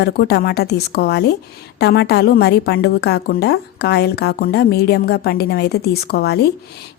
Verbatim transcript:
వరకు టమాటా తీసుకోవాలి. టమాటాలు మరీ పండువి కాకుండా కాయలు కాకుండా మీడియంగా పండినవి అయితే తీసుకోవాలి.